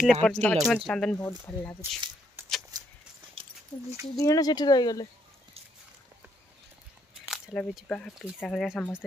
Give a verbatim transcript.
आसले पर्यंत अच्छे मत चंदन बहुत भल लागुच दिना सेठी रही गले चला भी जीवा पीसा समस्त